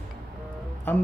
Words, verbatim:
I'm